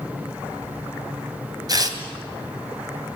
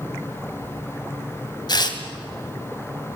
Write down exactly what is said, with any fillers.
(no speech)